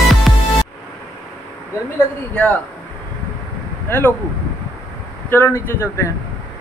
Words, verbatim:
गर्मी लग रही क्या है लोगों? चलो नीचे चलते हैं।